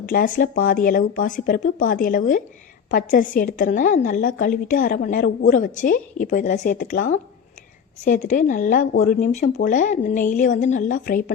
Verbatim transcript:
கிளாஸில் பாதி அளவு பாசிப்பருப்பு, பாதி அளவு பச்சரிசி எடுத்துருந்தேன். நல்லா கழுவிட்டு அரை மணி நேரம் ஊற வச்சு இப்போ இதில் சேர்த்துக்கலாம். சேர்த்துட்டு நல்லா ஒரு நிமிஷம் போல் இந்த நெய்யிலே வந்து நல்லா ஃப்ரை பண்ணி